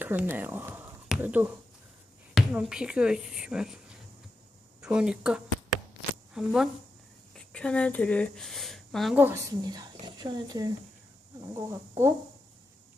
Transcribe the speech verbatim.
그렇네요. 그래도 이런 피규어 있으시면 좋으니까 한번 추천해드릴 만한 것 같습니다. 추천해드릴 만한 것 같고